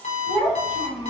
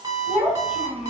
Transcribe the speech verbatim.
Your turn.